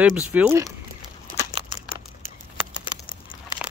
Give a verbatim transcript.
Ebbsville.